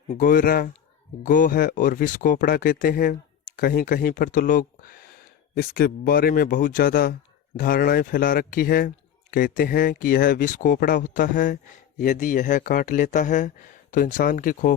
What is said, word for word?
गोयरा गो है और विष कोपड़ा कहते हैं। कहीं कहीं पर तो लोग इसके बारे में बहुत ज़्यादा धारणाएं फैला रखी है। कहते हैं कि यह विष कोपड़ा होता है, यदि यह काट लेता है तो इंसान की खो